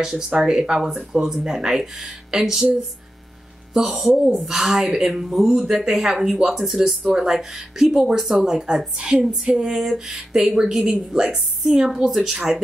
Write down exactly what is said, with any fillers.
shift started if I wasn't closing that night. And just the whole vibe and mood that they had when you walked into the store, like people were so like attentive. They were giving you like samples to try